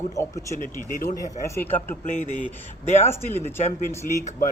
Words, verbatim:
good opportunity. They don't have F A Cup to play. They they are still in the Champions League, but